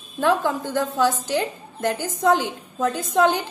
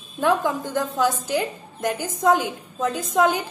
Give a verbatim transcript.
Now come to the first state, that is solid. What is solid?